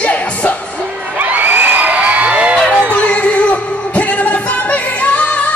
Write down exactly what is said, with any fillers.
Yes! I don't believe you.